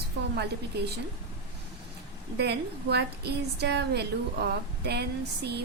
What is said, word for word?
for multiplication. Then what is the value of ten c